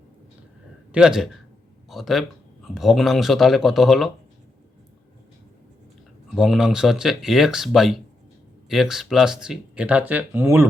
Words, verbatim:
ঠিক আছে, অতএব ভগ্নাংশ তাহলে কত হলো? ভগ্নাংশ হচ্ছে x by x plus three, এটা হচ্ছে মূল